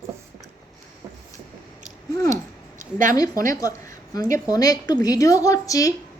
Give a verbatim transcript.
হুম আমি ফোনে ফোনে একটু ভিডিও করছি